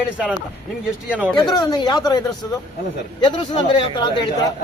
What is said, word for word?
ಹೇಳಿ ಸರ್ ಅಂತ ನಿಮ್ಗೆ ಎಷ್ಟು ಜನ ಯಾವ ತರ ಎದುರಿಸೋದು ಎದುರಿಸೋದು ಅಂದ್ರೆ ಯಾವ ತರ ಅಂತ ಹೇಳ್ತಾರೆ